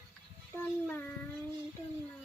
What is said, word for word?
ต้นไม้ต้นไม้